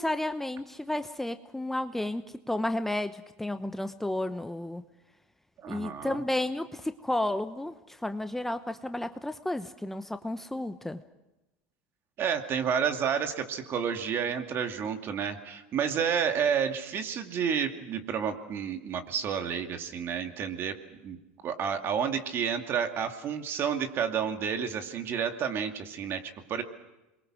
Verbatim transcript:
necessariamente vai ser com alguém que toma remédio, que tem algum transtorno. E ah. também o psicólogo, de forma geral, pode trabalhar com outras coisas, que não só consulta. É, tem várias áreas que a psicologia entra junto, né? Mas é, é difícil de, de para uma, uma pessoa leiga, assim, né, entender a, aonde que entra a função de cada um deles, assim, diretamente, assim, né? Tipo, por